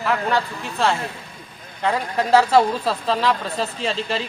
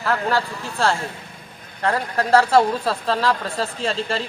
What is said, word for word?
हा गुन्हा चुकीचा आहे. कारण कंधारचा उरूस असताना प्रशासकीय अधिकारी